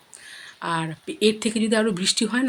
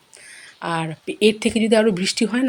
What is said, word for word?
আর এর থেকে যদি আরও বৃষ্টি হয় না